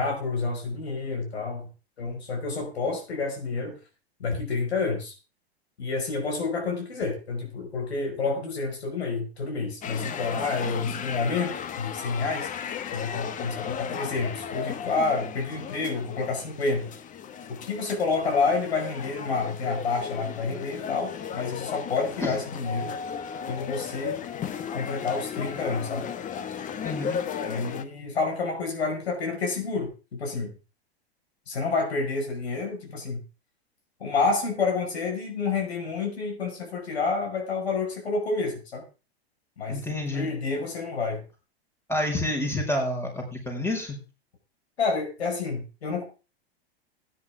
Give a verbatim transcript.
por usar o seu dinheiro e tal. Então, só que eu só posso pegar esse dinheiro daqui trinta anos. E assim, eu posso colocar quanto eu quiser. Então, tipo, eu coloquei, eu coloco duzentos todo mês, todo mês. Mas se falar, ah, eu fiz um aumento de cem reais, eu vou começar a colocar trezentos. Ou tipo, ah, eu perdi o emprego, vou colocar cinquenta. O que você coloca lá, ele vai render, uma, tem a taxa lá que vai render e tal, mas você só pode tirar esse dinheiro quando você completar os trinta anos, sabe? Uhum. E falam que é uma coisa que vale muito a pena porque é seguro. Tipo assim, você não vai perder seu dinheiro, tipo assim, o máximo que pode acontecer é de não render muito e quando você for tirar, vai estar o valor que você colocou mesmo, sabe? Mas Entendi. perder você não vai. Ah, e você, e você tá aplicando nisso? Cara, é assim, eu não...